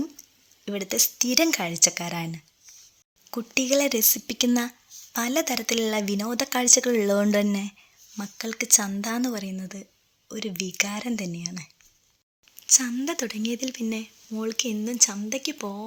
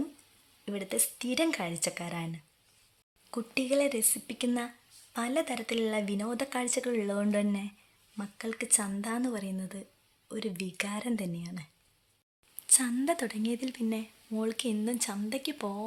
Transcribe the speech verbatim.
ഇവിടുത്തെ സ്ഥിരം കാഴ്ചക്കാരാണ്. കുട്ടികളെ രസിപ്പിക്കുന്ന പലതരത്തിലുള്ള വിനോദ കാഴ്ചകൾ ഉള്ളതുകൊണ്ട് തന്നെ മക്കൾക്ക് ചന്ത എന്ന് പറയുന്നത് ഒരു വികാരം തന്നെയാണ്. ചന്ത തുടങ്ങിയതിൽ പിന്നെ മോൾക്ക് എന്നും ചന്തയ്ക്ക് പോ